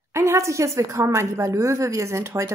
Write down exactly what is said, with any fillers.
Ein herzliches Willkommen, mein lieber Löwe. Wir sind heute